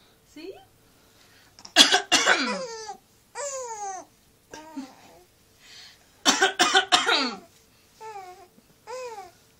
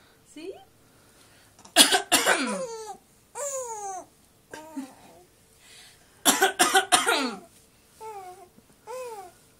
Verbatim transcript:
See?